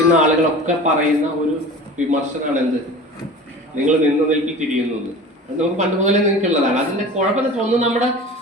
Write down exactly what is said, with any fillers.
ആളുകളൊക്കെ പറയുന്ന ഒരു വിമർശനമാണ് എന്ത്, നിങ്ങൾ നിന്ന് നിൽക്കി തിരിയുന്നത്. നമുക്ക് പണ്ട് പോലെ നിങ്ങൾക്കുള്ളതാണ്. അതിന്റെ കുഴപ്പമെന്ന് വെച്ചാൽ ഒന്ന് നമ്മുടെ